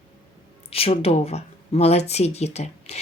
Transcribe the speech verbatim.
Чудово! Молодці, діти!